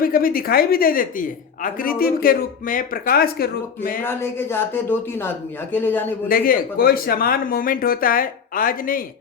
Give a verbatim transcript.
कभी कभी दिखाई भी दे देती है, आकृति के रूप में, प्रकाश के रूप में। कैमरा लेके जाते दो तीन आदमी, अकेले जाने बोले। देखिए कोई समान मोमेंट होता है, आज नहीं